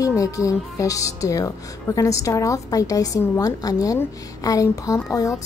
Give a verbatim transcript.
Making fish stew. We're going to start off by dicing one onion, adding palm oil